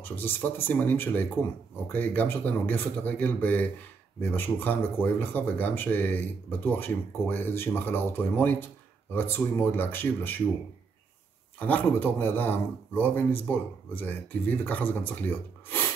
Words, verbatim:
עכשיו, זה שפת הסימנים של היקום, אוקיי? גם שאתה נוגף את הרגל בשולחן וכואב לך, וגם שבטוח שאם קורה איזושהי מחלה אוטואימונית, רצוי מאוד להקשיב לשיעור. אנחנו בתור בני אדם לא אוהבים לסבול, וזה טבעי וככה זה גם צריך להיות.